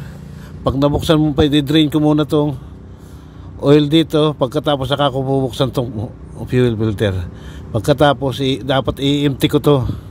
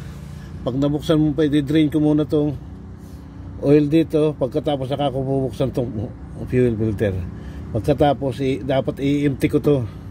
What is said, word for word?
Pag nabuksan mo pa, i-drain ko muna tong oil dito. Pagkatapos saka ko bubuksan tong fuel filter. Pagkatapos i dapat i-empty ko to.